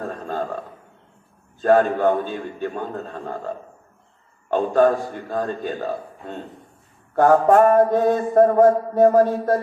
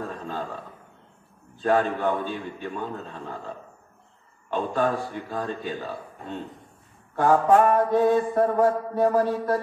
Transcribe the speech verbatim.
राहणारा, चार गावने विद्यमान राहणारा, अवतार स्वीकार केला. कापादे सर्वज्ञ मनितले